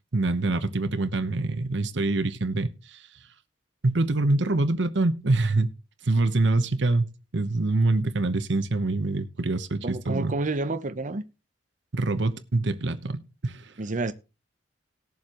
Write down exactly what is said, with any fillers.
de, de narrativa te cuentan eh, la historia y origen de Protagonista Robot de Platón. Por si no lo has checado. Es un bonito canal de ciencia muy medio curioso, ¿Cómo, chistoso. cómo, cómo se llama? Perdóname. Robot de Platón. A mí se me hace